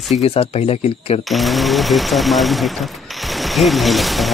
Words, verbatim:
इसी के साथ पहला किल करते हैं, वो हेडशॉट मारने हेडशॉट हेड नहीं लगता है।